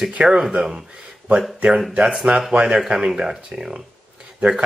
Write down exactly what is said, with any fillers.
took care of them, but they're, that's not why they're coming back to you.